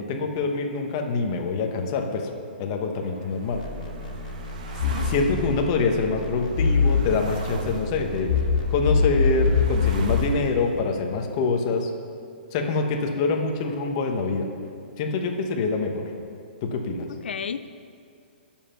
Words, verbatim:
tengo que dormir nunca ni me voy a cansar, pues el agotamiento normal. Siento que uno podría ser más productivo, te da más chances, no sé, de conocer, conseguir más dinero para hacer más cosas. O sea, como que te explora mucho el rumbo de la vida. Siento yo que sería la mejor. ¿Tú qué opinas? Ok.